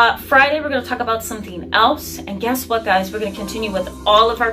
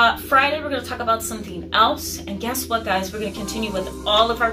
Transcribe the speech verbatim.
Uh, Friday, we're going to talk about something else. And guess what, guys? We're going to continue with all of our